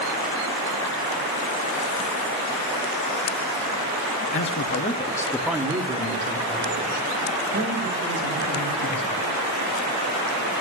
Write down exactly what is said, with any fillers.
As for the Paralympics, the prime mover in the